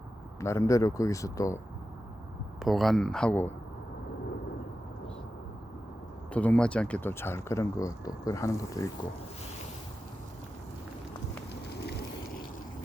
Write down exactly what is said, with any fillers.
나름대로 거기서 또 보관하고 도둑 맞지 않게 또 잘 그런 거 또 그걸 하는 것도 있고.